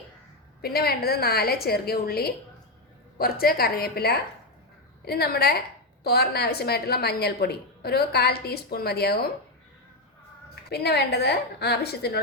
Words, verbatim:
പിന്നെ വേണ്ടത് നാല് ചെറിയ ഉള്ളി, കുറച്ച് കറിവേപ്പില. ഇനി നമ്മുടെ തോരന് ആവശ്യമായിട്ടുള്ള മഞ്ഞൾപ്പൊടി ഒരു കാൽ ടീസ്പൂൺ മതിയാകും. പിന്നെ വേണ്ടത് ആവശ്യത്തിനുള്ള